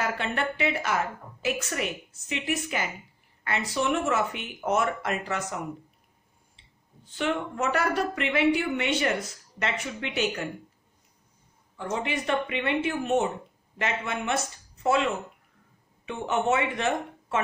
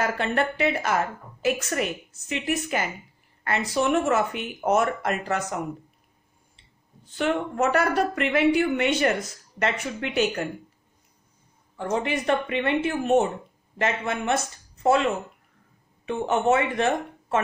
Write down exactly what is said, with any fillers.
are conducted are X-ray, C T scan and sonography or ultrasound. So what are the preventive measures that should be taken, or what is the preventive mode that one must follow to avoid the